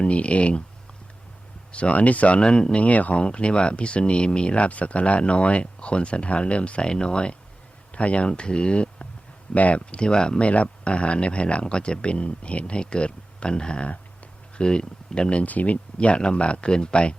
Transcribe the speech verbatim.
ณีเองสองอันที่สองนั้นในแง่ของเรียกว่าภิกษุณีมีลาภสักการะน้อยคนศรัทธาเริ่มใสน้อยถ้ายังถือแบบที่ว่าไม่รับอาหารในภายหลังก็จะเป็นเหตุให้เกิดปัญหาคือดำเนินชีวิตยากลำบากเกินไป